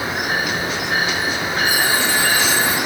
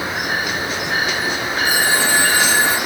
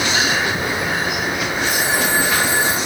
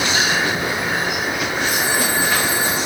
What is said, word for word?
(no speech)